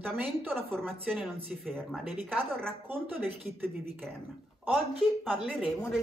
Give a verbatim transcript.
La formazione non si ferma, dedicato al racconto del kit Vivicam. Oggi parleremo del